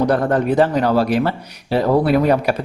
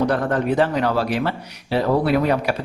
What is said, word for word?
මුදල් හදල් වියදම් වෙනවා වගේම ඔවුන් වෙනුම යම් කැප